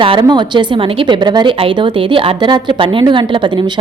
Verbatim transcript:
ప్రారంభం వచ్చేసి మనకి ఫిబ్రవరి ఐదవ తేదీ అర్ధరాత్రి పన్నెండు గంటల పది నిమిషాలు